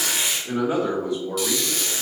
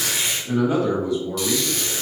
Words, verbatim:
And another was more recent.